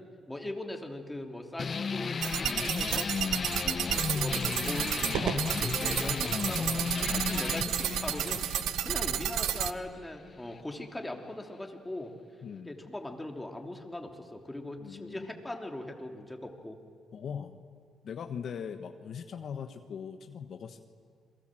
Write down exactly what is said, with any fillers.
뭐 일본에서는 그 뭐 쌀 그냥 우리나라 쌀 그냥 어, 고시카리 아무거나 써가지고 음. 이게 초밥 만들어도 아무 상관 없었어. 그리고 심지어 햇반으로 해도 문제가 없고. 어, 내가 근데 막 음식점 가가지고 초밥 먹었을